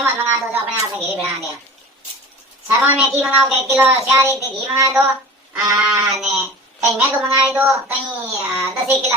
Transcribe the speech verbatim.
मत मंगा दो जो अपने आप से घी बना दे सर्वा में की मंगाओ के किलो चार एक घी मंगा दो आ ने कहीं मैं तो मंगा दो कहीं दस एक किलो